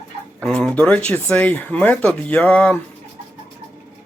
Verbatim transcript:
До речі, цей метод я